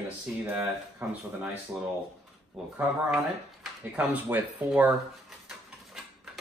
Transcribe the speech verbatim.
You're going to see that comes with a nice little, little cover on it. It comes with four